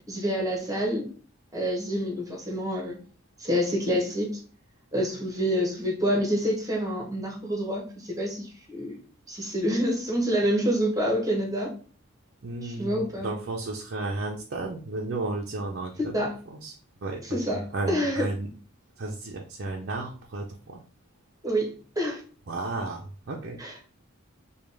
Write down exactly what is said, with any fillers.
je vais à la salle. À la gym, donc forcément, euh, c'est assez classique. Euh, soulever, euh, soulever de poids, mais j'essaie de faire un, un arbre droit. Je ne sais pas si, tu, si c'est le, si on dit la même chose ou pas au Canada. Tu vois ou Hmm, pas? Dans le fond, ce serait un handstand, mais nous, on le dit en anglais, C'est dans le ça, fond. Oui, c'est ok. ça. Un, un- ça se dit, c'est un arbre droit. Oui. Waouh, ok.